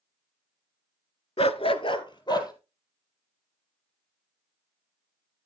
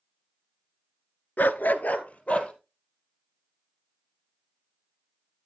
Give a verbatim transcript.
(no speech)